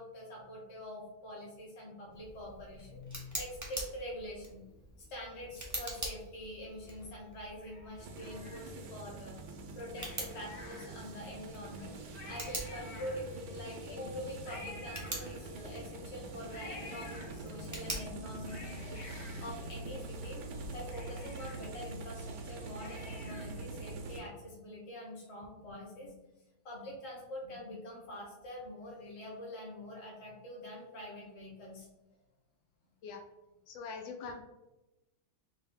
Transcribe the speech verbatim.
Supportive of policies and public cooperation, like strict regulation, standards for safety, emissions, and pricing must be enforced for protect the passengers and the environment. I will conclude it with like improving public transport is essential for the economic, social, and environment of any city. By focusing on better infrastructure, modern technology, safety, accessibility, and strong policies, public transport can become faster, more reliable, and more attractive than private vehicles. Yeah. So as you come